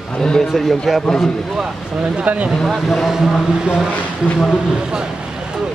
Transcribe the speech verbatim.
Yang yang kayak apa di sini? Lanjutannya.